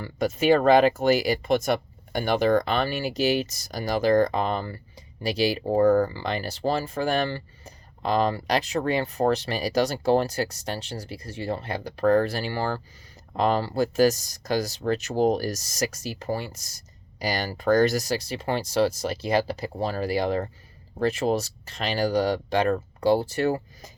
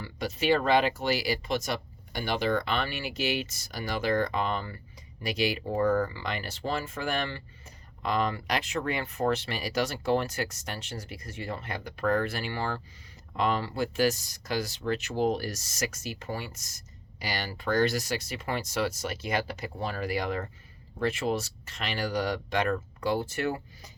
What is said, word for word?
but theoretically, it puts up another omni negate, another um, negate or minus one for them. Um, extra reinforcement, it doesn't go into extensions because you don't have the prayers anymore um, with this, because ritual is sixty points and prayers is sixty points, so it's like you have to pick one or the other. Ritual is kind of the better go-to.